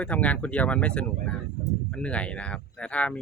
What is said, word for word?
ทำงานคนเดียวมันไม่สนุกนะครับมันเหนื่อยนะครับแต่ถ้ามี